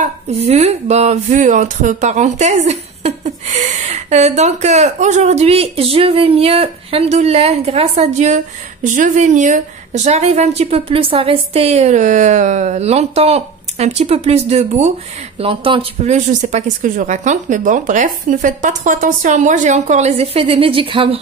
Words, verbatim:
vu, bon, vu entre parenthèses. euh, donc euh, aujourd'hui je vais mieux, alhamdoulilah, grâce à Dieu, je vais mieux. J'arrive un petit peu plus à rester euh, longtemps, un petit peu plus debout, longtemps, un petit peu plus, je ne sais pas qu'est-ce que je raconte, mais bon, bref, ne faites pas trop attention à moi, j'ai encore les effets des médicaments.